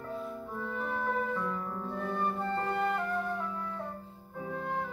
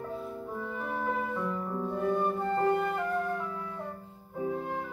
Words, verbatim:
(no speech)